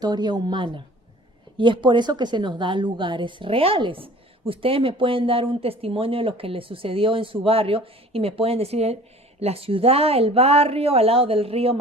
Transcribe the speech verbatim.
historia humana. Y es por eso que se nos da lugares reales. Ustedes me pueden dar un testimonio de lo que les sucedió en su barrio y me pueden decir la ciudad, el barrio, al lado del río